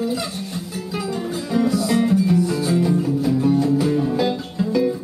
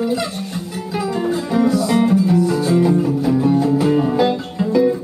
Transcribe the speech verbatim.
(no speech)